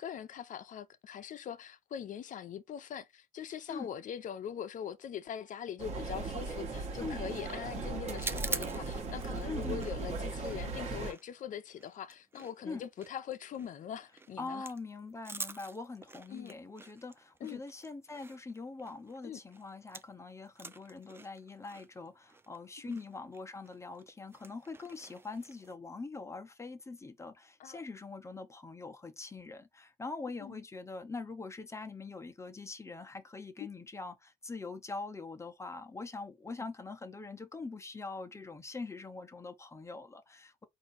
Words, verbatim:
个人看法的话，还是说会影响一部分。就是像嗯。我这种，如果说我自己在家里就比较舒服，就可以安安静静地生活的话，那可能如果有了机器人，并且我也支付得起的话，那我可能就嗯。不太会出门了，你呢？哦，明白明白，我很同意嗯。诶。我觉得我觉嗯。得现在就是有网络的嗯。情况下，可能也很多人都在依赖着，呃，虚拟网络上的聊天，可能会更喜欢自己的网友，而非自己的现啊。实生活中的朋友和亲人。然后我也会嗯。觉得，那如果是家里面有一个机器人，还可以跟嗯。你这样自由交流的话，我想我想可能很多人就更不需要这种现实生活中的朋友了。我